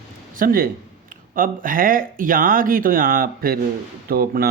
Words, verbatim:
समझे। अब है यहाँ आ गई तो यहाँ फिर तो अपना